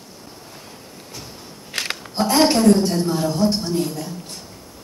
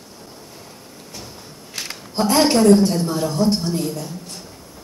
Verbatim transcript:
Ha elkerülted már a hatvan évet,